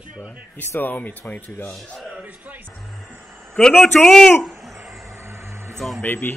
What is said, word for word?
bro. You still owe me twenty-two dollars. Ganacho! It's on, baby.